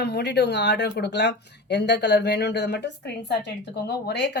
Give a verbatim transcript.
மூடிட்டு உங்கள் ஆர்டர் கொடுக்கலாம். எந்த கலர் வேணுன்றதை மட்டும் ஸ்க்ரீன்ஷாட் எடுத்துக்கோங்க. ஒரே